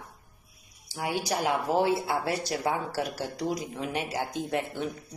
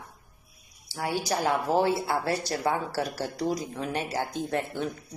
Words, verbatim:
Aici la voi aveți ceva încărcături negative în